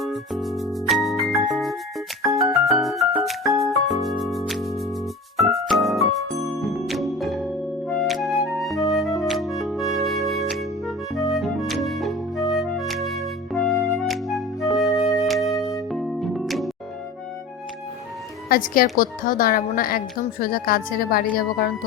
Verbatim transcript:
আজকে আর কোথাও দাঁড়াবো না, একদম সোজা কাজ ছেড়ে বাড়ি যাবো, কারণ